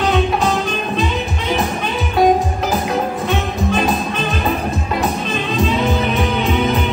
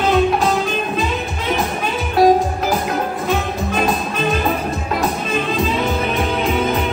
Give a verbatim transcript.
(no speech)